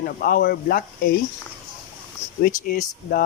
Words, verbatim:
of our block A, which is the